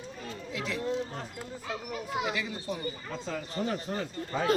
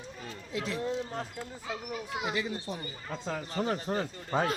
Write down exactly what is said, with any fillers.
এটা কিন্তু আচ্ছা শোনেন শোনেন ভাই